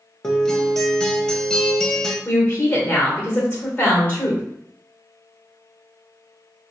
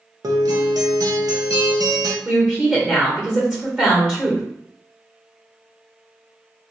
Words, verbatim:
We repeat it now because of its profound truth.